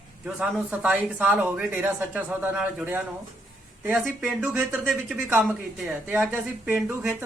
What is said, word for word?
ਜੋ ਸਾਨੂੰ ਸਤਾਈ ਸਾਲ ਹੋ ਗਏ ਡੇਰਾ ਸੱਚਾ ਸੌਦਾ ਨਾਲ ਜੁੜਿਆ ਨੂੰ, ਤੇ ਅਸੀਂ ਪੇਂਡੂ ਖੇਤਰ ਦੇ ਵਿੱਚ ਵੀ ਕੰਮ ਕੀਤੇ ਆ, ਤੇ ਅੱਜ ਅਸੀਂ ਪੇਂਡੂ ਖੇਤਰ